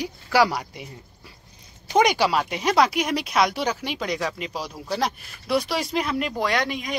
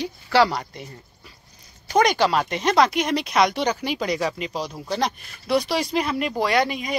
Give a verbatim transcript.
कम आते हैं, थोड़े कम आते हैं, बाकी हमें ख्याल तो रखना ही पड़ेगा अपने पौधों का ना। दोस्तों इसमें हमने बोया नहीं है